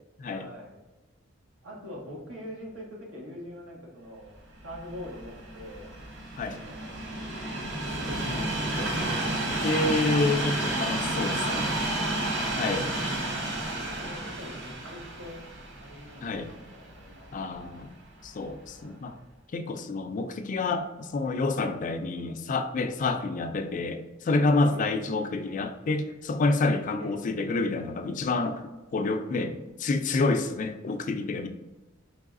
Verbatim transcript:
はい。はい。あとは僕、友人と行った時は、友人はなんかその、サーフボードを持って、はい。えー、ちょっと楽しそうですね。はい。で、そうですね、それって、あれいいかなはい。と思います。ああ、そうですね。まあ、結構その目的が、その要素みたいにサ、ね、サーフィンやってて、それがまず第一目的にあって、そこにさらに観光をついてくるみたいなのが一番、こう、りょね、つ、強いですよね。目的っていうか、